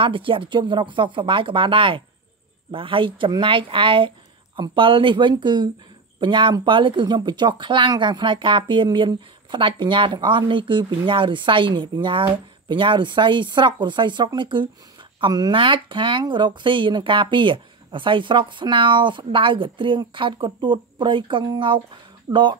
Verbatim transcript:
để chia chung cho nó sọc sọc bái của bạn đây bà hay chầm nay ai ẩm pal đi với cứ nhà ẩm pal cứ nhom phải cho khăng càng khai cà phê miên phát đại nhà thằng on này cứ nhà được xây này nhà nhà được xây sọc rồi xây sọc này cứ ẩm nát tháng roxy nên cà phê xây sọc nào đai gật riêng khai có tuột prey căng ngọc đọ